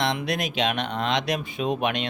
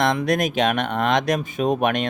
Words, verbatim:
നന്ദിനിക്കാണ് ആദ്യം ഷൂ പണിയുന്നത്.